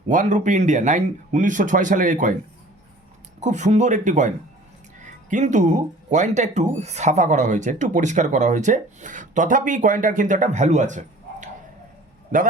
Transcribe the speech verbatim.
One rupee India nine উনিশশো ছয় সালের এই কয়েন, খুব সুন্দর একটি কয়েন, কিন্তু কয়েনটা একটু সাফা করা হয়েছে, একটু পরিষ্কার করা হয়েছে, তথাপি কয়েনটার কিন্তু একটা ভ্যালু আছে।